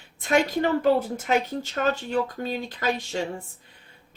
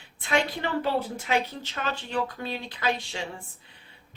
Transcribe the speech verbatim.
taking on board and taking charge of your communications.